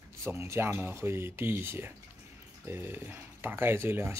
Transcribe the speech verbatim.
总价呢会低一些。呃，大概这辆